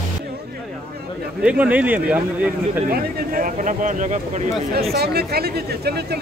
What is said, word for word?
एक मिनट नहीं लिए भैया, हम एक मिनट खरीदेंगे। अपना जगह पकड़िए, सामने खाली कीजिए, चलिए चलिए।